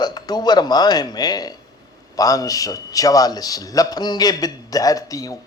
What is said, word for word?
अक्टूबर माह में पाँच सौ चवालीस लफंगे विद्यार्थियों